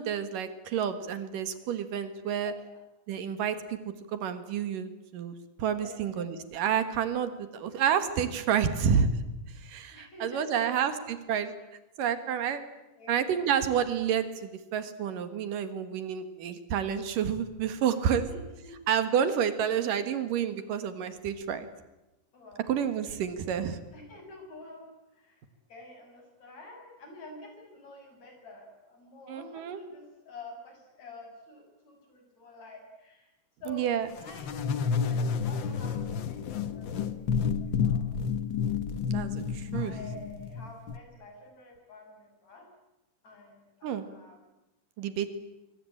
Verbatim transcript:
there's like clubs and there's school events where they invite people to come and view you to probably sing on this. I cannot do that. I have stage fright. As much as I have stage fright, so I can't. I, and I think that's what led to the first one of me not even winning a talent show before. Because I've gone for a talent show, I didn't win because of my stage fright. I couldn't even sing, Seth. Mm-hmm. Yeah, that's the truth. Hmm. Debate.